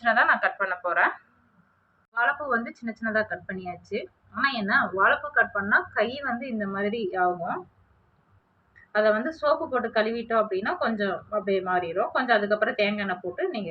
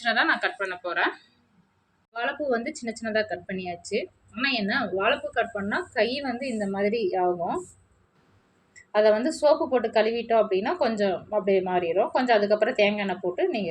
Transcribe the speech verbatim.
சின்னதாக நான் கட் பண்ண போகிறேன். வாழைப்பூ வந்து சின்ன சின்னதாக கட் பண்ணியாச்சு. ஆனால் என்ன, வாழைப்பூ கட் பண்ணால் கை வந்து இந்த மாதிரி ஆகும். அதை வந்து சோப்பு போட்டு கழுவிட்டோம் அப்படின்னா கொஞ்சம் அப்படியே மாறிடும். கொஞ்சம் அதுக்கப்புறம் தேங்காய் எண்ணெய் போட்டு நீங்கள்